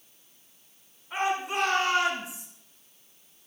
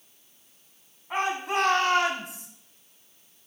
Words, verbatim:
Advance!